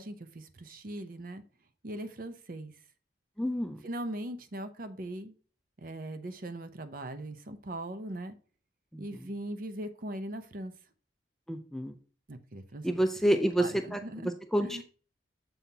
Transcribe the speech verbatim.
que eu fiz para o Chile, né, e ele é francês. Uhum. Finalmente, né, eu acabei, eh, deixando meu trabalho em São Paulo, né, e Uhum. vim viver com ele na França. Uhum. Né, porque ele é E francês, você e você claro. tá você conti